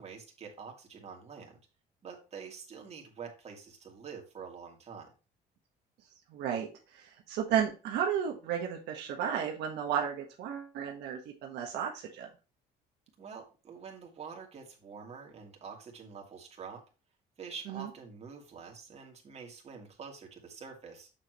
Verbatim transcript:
ways to get oxygen on land, but they still need wet places to live for a long time. Right. So then, how do regular fish survive when the water gets warmer and there's even less oxygen? Well, when the water gets warmer and oxygen levels drop, fish Hmm. often move less and may swim closer to the surface.